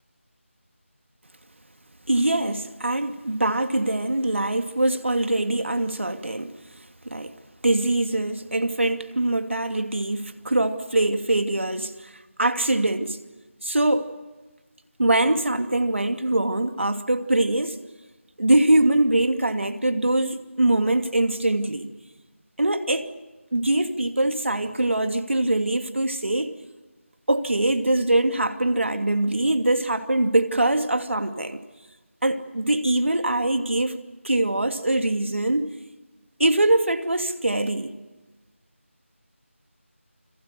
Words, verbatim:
Yes, and back then life was already uncertain. Like diseases, infant mortality, f- crop fa- failures, accidents. So, when something went wrong after praise, the human brain connected those moments instantly. You know, it gave people psychological relief to say, okay, this didn't happen randomly, this happened because of something. And the evil eye gave chaos a reason, even if it was scary.